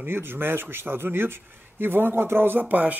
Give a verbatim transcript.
Unidos, México, Estados Unidos, e vão encontrar os Apaches.